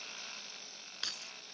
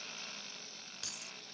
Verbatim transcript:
(no speech)